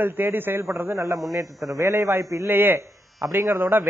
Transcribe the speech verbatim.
தேடி செயல்படுறது நல்ல முன்னேற்றம். வேலை வாய்ப்பு இல்லையே அப்படிங்கறதோட